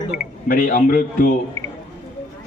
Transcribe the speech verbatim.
మరి అమృత్